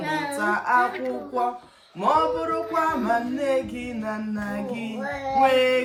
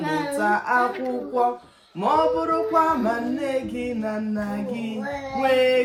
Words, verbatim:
mụta akwụkwọ ma ọ bụrụkwa ma nne gị na nna gị nwee